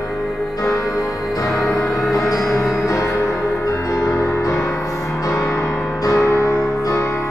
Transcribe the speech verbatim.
(no speech)